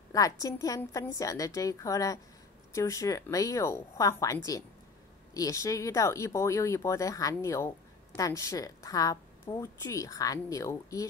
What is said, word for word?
那今天分享的这一颗呢，就是没有换环境，也是遇到一波又一波的寒流，但是它不惧寒流，依